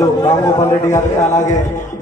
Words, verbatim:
రామ్ గోపాల్ రెడ్డి గారికి అలాగే